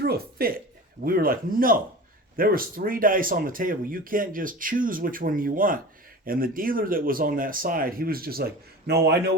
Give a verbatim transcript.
threw a fit. We were like, no, there was three dice on the table. You can't just choose which one you want. And the dealer that was on that side, he was just like, no, I know